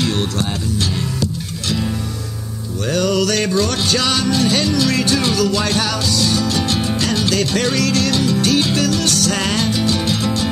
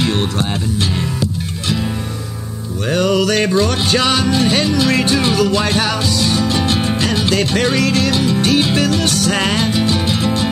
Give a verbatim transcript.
mule driving man. Well, they brought John Henry to the White House, and they buried him deep in the sand.